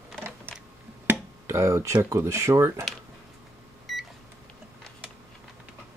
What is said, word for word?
Diode check with a short.